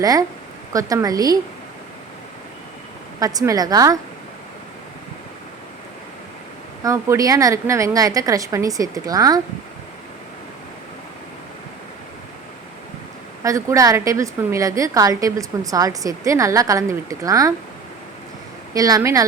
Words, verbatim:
கொத்தமல்லி, பச்சை மிளகாய், நம்ம பொடியாக நறுக்குன வெங்காயத்தை க்ரஷ் பண்ணி சேர்த்துக்கலாம். அது கூட அரை டேபிள் ஸ்பூன் மிளகு, கால் டேபிள் ஸ்பூன் சால்ட் சேர்த்து நல்லா கலந்து விட்டுக்கலாம். எல்லாமே நல்லா